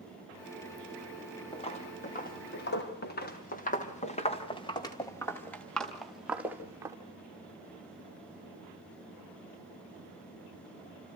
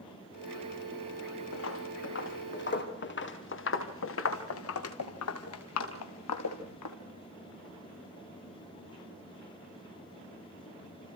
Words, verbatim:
(no speech)